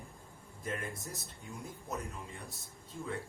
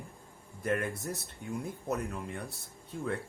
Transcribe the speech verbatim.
There exist unique polynomials Q X